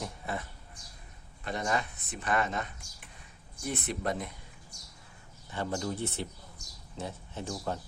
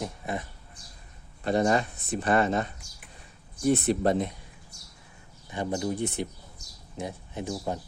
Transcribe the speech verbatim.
อ่ะไปแล้วนะสิบห้านะยี่สิบบันนี้นะครับมาดูยี่สิบเนี่ยให้ดูก่อน